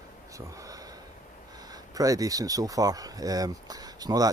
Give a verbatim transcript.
So pretty decent so far. Um, it's not that